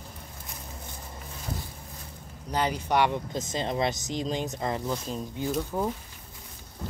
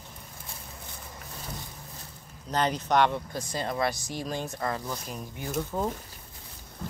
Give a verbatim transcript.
ninety-five percent of our seedlings are looking beautiful.